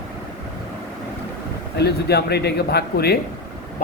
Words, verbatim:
তাহলে যদি আমরা এটাকে ভাগ করে